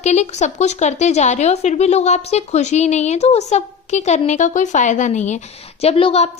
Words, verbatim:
के लिए सब कुछ करते जा रहे हो फिर भी लोग आपसे खुश ही नहीं है, तो उस सब के करने का कोई फ़ायदा नहीं है। जब लोग आप